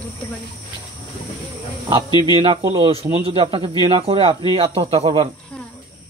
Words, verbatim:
করতে পারি। আপনি বিয়ে না করলে সুমন যদি আপনাকে বিয়ে না করে আপনি আত্মহত্যা করবার